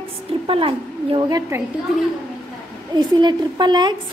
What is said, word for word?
triple I, ये हो गया ट्वेंटी थ्री, इसीलिए ट्रिपल एक्स